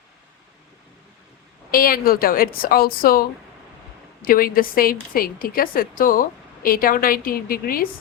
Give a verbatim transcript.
এই অ্যাঙ্গেলটাও it's also doing the same thing, ঠিক আছে? তো এটাও নাইনটি ডিগ্রিজ,